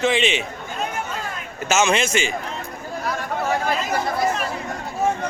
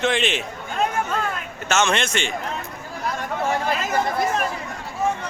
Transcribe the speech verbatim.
তৈরি দাম হয়েছে